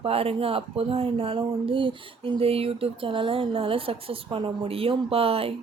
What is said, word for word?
பாருங்கள். அப்போ தான் என்னால் வந்து இந்த யூடியூப் சேனலை என்னால் சக்ஸஸ் பண்ண முடியும். பாய்.